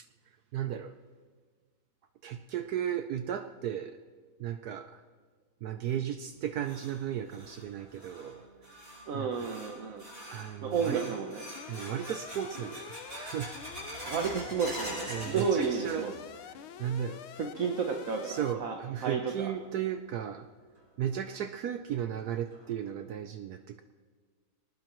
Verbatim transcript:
なんだろう、結局歌ってなんか、まあ、芸術って感じの分野かもしれないけど、うんうんうん、あの音楽もね、割とスポーツなんだよ。割とスポーツなんだ。どういうの？なんだろう。腹筋とかってわかる？そう、腹筋というか、めちゃくちゃ空気の流れっていうのが大事になってくる。